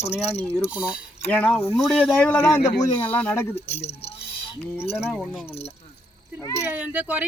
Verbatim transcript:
துணையாக நீ இருக்கணும். ஏன்னா உன்னுடைய தயவில் தான் இந்த பூஜைகள்லாம் நடக்குது. நீ இல்லைன்னா ஒன்றும் இல்லை.